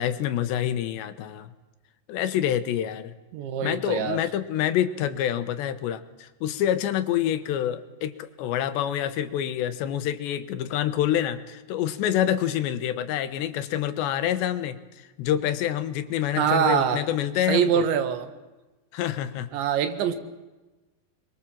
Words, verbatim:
Life में मजा ही नहीं आता। वैसी रहती है यार। वही मैं तो तो यार। मैं तो मैं भी थक गया हूँ पता है पूरा। उससे अच्छा ना कोई एक एक वड़ा पाव या फिर कोई समोसे की एक दुकान खोल लेना। तो उसमें ज्यादा खुशी मिलती है पता है कि नहीं, कस्टमर तो आ रहे हैं सामने। जो पैसे हम जितनी मेहनत कर रहे हैं उतने तो हाँ मिलते हैं सही बोल हमको। रहे हो। हाँ एकदम।